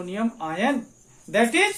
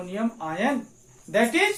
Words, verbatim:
ammonium ion, that is